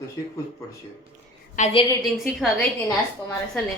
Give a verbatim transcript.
તો શીખવું જ પડશે. આજે એડિટિંગ શીખવા ગઈ હતી ને આજ તો મારે છે ને